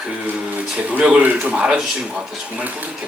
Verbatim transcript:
그 제 노력을 좀 알아주시는 것 같아서 정말 뿌듯해요.